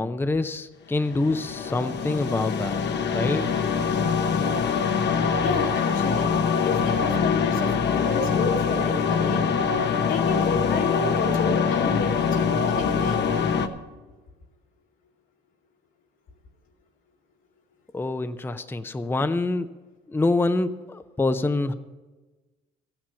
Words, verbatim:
Congress can do something about that, right? Yeah, actually, if enough members of Congress vote for it again, they can provide more control and guarantee law in Delhi. Oh, interesting. So one, no one person